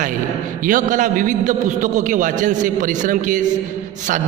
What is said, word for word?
है। यह कला विविध पुस्तकों के वाचन से, परिश्रम के साथ